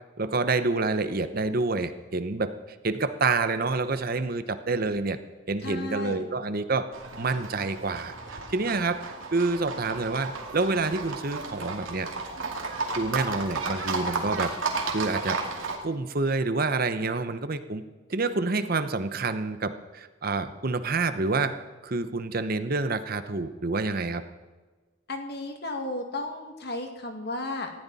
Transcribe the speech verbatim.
แล้วก็ได้ดูรายละเอียดได้ด้วย เห็นแบบ เห็นกับตาเลยเนาะ แล้วก็ใช้มือจับได้เลยเนี่ย ใชเห็น ๆ กันเลย ่ ก็อันนี้ก็มั่นใจกว่า ทีเนี้ยครับ คือสอบถามหน่อยว่า แล้วเวลาที่คุณซื้อของแบบเนี้ย คือแน่นอนแหละ บางทีมันก็แบบ คืออาจจะฟุ่มเฟือย หรือว่าอะไรอย่างเงี้ย มันก็ไม่คุ้ม ทีเนี้ยคุณให้ความสำคัญกับ อ่า คุณภาพ หรือว่าคือคุณจะเน้นเรื่องราคาถูก หรือว่ายังไงครับ? อันนี้เราต้องใช้คำว่า